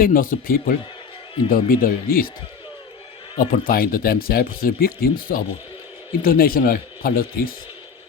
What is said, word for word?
Those people in the Middle East often find themselves victims of international politics